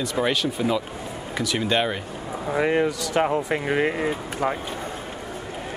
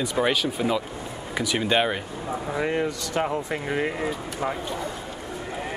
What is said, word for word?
Inspiration for not consuming dairy? It was that whole thing, it, it, like